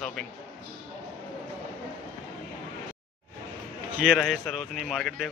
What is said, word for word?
Shopping. ये रहे Sarojini market, देखो